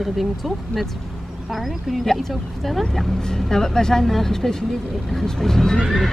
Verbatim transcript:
dingen toch? Met paarden. Kun je daar ja. iets over vertellen? Ja. Nou, wij zijn uh, gespecialiseerd, gespecialiseerd in de